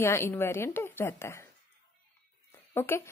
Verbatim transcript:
यहाँ इनवेरिएंट रहता है। ओके,